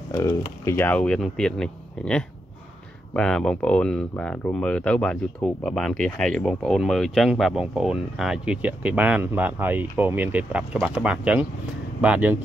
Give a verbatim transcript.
ừ, cái dao viên tiền này nhé bà bông phôn bà rồi mơ tới bàn YouTube và bàn cái hay bông phôn mơ chân và bông phôn ai chưa chuyện cái ban bạn hay phổ miền cái tập cho bạn các bạn trắng bạn